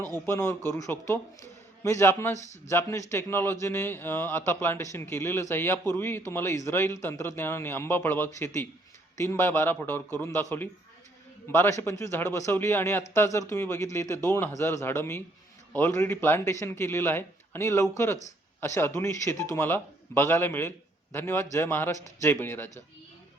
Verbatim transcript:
ओपनवर करू शकतो. मी Japanese Japanese टेक्नॉलॉजीने आता प्लांटेशन केलेलंच आहे. यापूर्वी तुम्हाला इस्रायल तंत्रज्ञानाने आंबा फळबाग शेती तीन बाय बारा फुटावर करून दाखवली. बाराशे पंचवीस झाडं बसवली आणि आत्ता जर तुम्ही बघितली ते दोन हजार झाडं मी ऑलरेडी प्लांटेशन केलेलं आहे आणि लवकरच अशा आधुनिक शेती तुम्हाला बघायला मिळेल. धन्यवाद. जय महाराष्ट्र, जय बळीराजा.